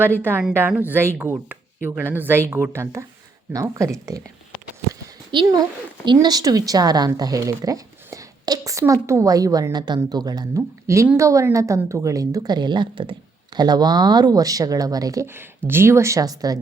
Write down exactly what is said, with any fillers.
ತ್ವರಿತ ಅಂಡಾಣು ಝೈಗೋಟ್, ಇವುಗಳನ್ನು ಝೈಗೋಟ್ ಅಂತ ನಾವು ಕರಿತೇವೆ. ಇನ್ನು ಇನ್ನಷ್ಟು ವಿಚಾರ ಅಂತ ಹೇಳಿದರೆ ಎಕ್ಸ್ ಮತ್ತು ವೈ ವರ್ಣತಂತುಗಳನ್ನು ಲಿಂಗವರ್ಣತಂತುಗಳೆಂದು ಕರೆಯಲಾಗ್ತದೆ. ಹಲವಾರು ವರ್ಷಗಳವರೆಗೆ ಜೀವಶಾಸ್ತ್ರಜ್ಞ